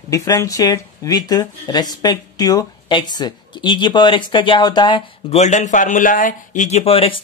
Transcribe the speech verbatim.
Differentiate with respect to x. ई की power x का क्या होता है, गोल्डन फार्मूला है, ई की पावर एक्स